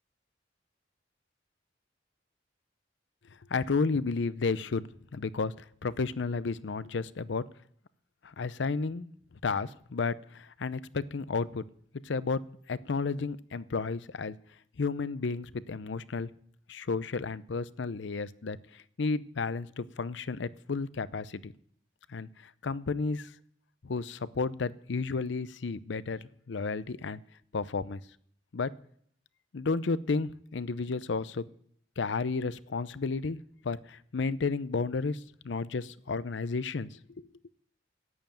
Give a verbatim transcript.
I truly believe they should because professional life is not just about assigning tasks but and expecting output. It's about acknowledging employees as human beings with emotional, social, and personal layers that need balance to function at full capacity. And companies who support that usually see better loyalty and performance. But don't you think individuals also carry responsibility for maintaining boundaries, not just organizations?